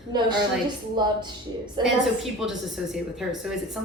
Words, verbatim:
No, she like, just loved shoes. And, and so people just associate with her. So is it something